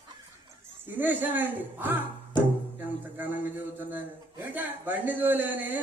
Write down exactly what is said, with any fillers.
తినేసానండి. ఎంత ఘనంగా చెబుతున్నారు బండి జోలేని